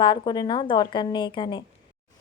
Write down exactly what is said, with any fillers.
বার করে নাও, দরকার নেই এখানে।